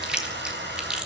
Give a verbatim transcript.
(no speech)